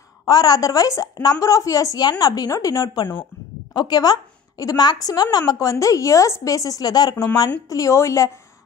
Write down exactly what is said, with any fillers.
Or otherwise number of years n அப்படின்னு denote பண்ணுவோம். ஓகேவா? இது மேக்ஸிமம் நமக்கு வந்து இயர்ஸ் பேசிஸில் தான் இருக்கணும். மந்த்லியோ இல்லை